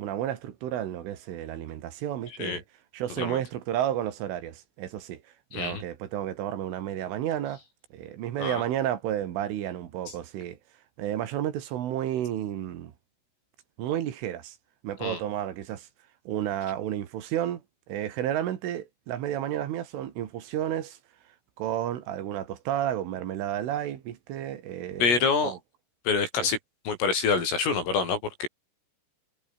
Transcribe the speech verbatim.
una buena estructura en lo que es eh, la alimentación, Sí, ¿viste? Yo soy muy totalmente. estructurado con los horarios, eso sí. Digamos Ujú. que después tengo que tomarme una media mañana. Eh, mis media Ah, mañana pueden varían un poco, sí. Eh, mayormente son muy muy ligeras. Me puedo mm, tomar quizás una, una infusión. Eh, generalmente las media mañanas mías son infusiones con alguna tostada, con mermelada light, ¿viste? Eh, pero, con, pero es sí. casi muy parecido al desayuno, perdón, ¿no? Porque